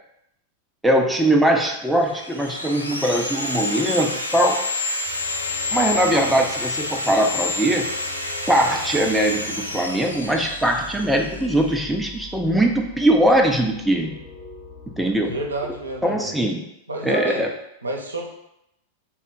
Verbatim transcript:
é o time mais forte que nós temos no Brasil no momento e tal. Mas, na verdade, se você for parar para ver, parte é mérito do Flamengo, mas parte é mérito dos outros times que estão muito piores do que ele. Entendeu? Verdade, verdade. Então, assim... Mas, é... mas só...